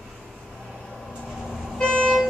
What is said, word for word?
(no speech)